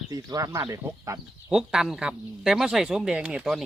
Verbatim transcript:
ที่ร้านมาได้หกตันหกตันครับแต่มาใส่สมแดงเนี่ยตอนนี้